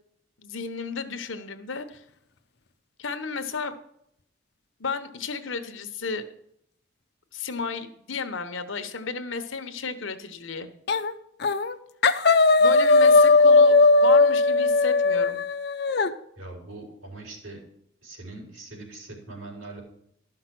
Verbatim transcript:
zihnimde düşündüğümde kendim mesela ben içerik üreticisi Simay diyemem ya da işte benim mesleğim içerik üreticiliği. Böyle bir meslek kolu varmış gibi hissetmiyorum. Ya bu ama işte senin hissedip hissetmemenle